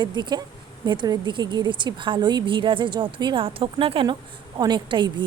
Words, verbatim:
এর দিকে ভেতরের দিকে গিয়ে দেখছি ভালোই ভিড় আছে, যতই রাত হোক না কেন অনেকটাই ভিড়।